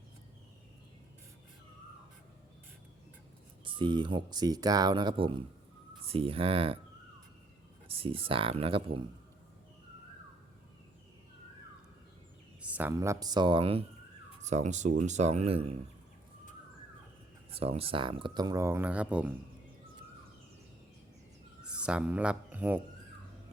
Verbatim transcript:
สี่หกสี่เก้านะครับผมสี่ห้าสี่สามนะครับผมสำหรับสองสองศูนย์สองหนึ่งสองสามก็ต้องรองนะครับผมสำหรับหก